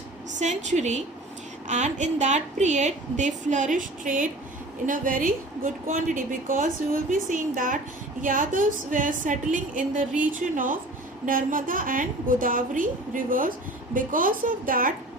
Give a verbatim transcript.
century, and in that period they flourished trade in a very good quantity, because you will be seeing that Yadavs were settling in the region of Narmada and Godavari rivers. Because of that,